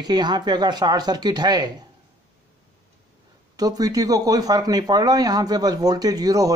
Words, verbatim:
देखिए यहाँ पे अगर शॉर्ट सर्किट है तो पीटी को कोई फर्क नहीं पड़ रहा, यहाँ पे बस वोल्टेज जीरो हो